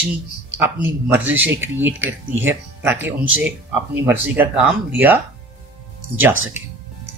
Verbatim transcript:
अपनी मर्जी से क्रिएट करती है ताकि उनसे अपनी मर्जी का काम लिया जा सके।